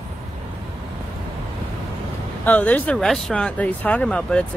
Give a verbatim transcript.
Oh, there's the restaurant that he's talking about, but it's